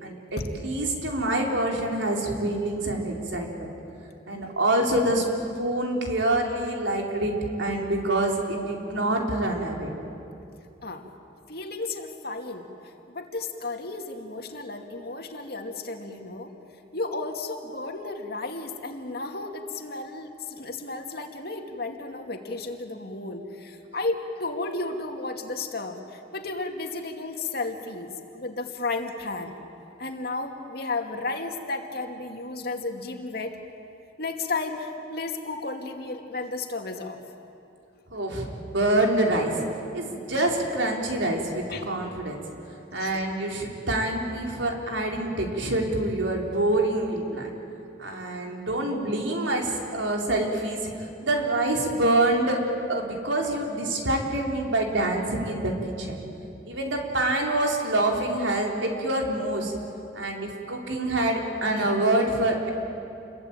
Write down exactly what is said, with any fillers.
And at least my version has feelings and excitement. And also the spoon clearly liked it and because it did not run away. Ah, feelings are fine, but this curry is emotional and emotionally unstable, you know. You also burned the rice and now it smells smells like you know it went on a vacation to the moon. I told you to watch the stuff, but you were busy taking selfies with the frying pan. And now we have rice that can be used as a gym weight. Next time, please cook only when the stove is off. Oh, burned rice. It's just crunchy rice with confidence. And you should thank me for adding texture to your boring meal plan. And don't blame my uh, selfies. The rice burned uh, because you distracted me by dancing in the kitchen. Even the pan was laughing at your moves. And if cooking had an award for